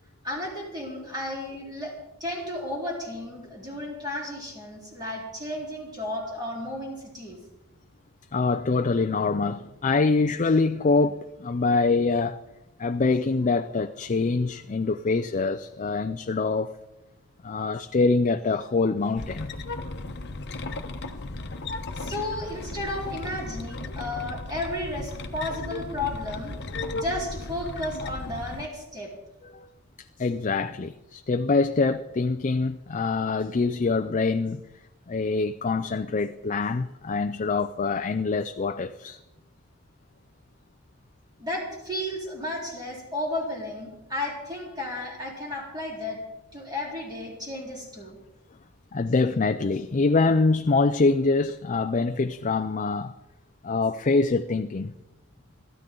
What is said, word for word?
Another thing I l- tend to overthink during transitions like changing jobs or moving cities. Uh, totally normal. I usually cope by uh, uh, breaking that uh, change into phases uh, instead of uh, staring at a whole mountain. So instead of imagining uh, every res- possible problem, just focus on the next step. Exactly. Step by step thinking uh, gives your brain a concentrate plan uh, instead of uh, endless what ifs. That feels much less overwhelming. I think I, I can apply that to everyday changes too. Uh, definitely. Even small changes uh, benefits from uh, uh, phased thinking.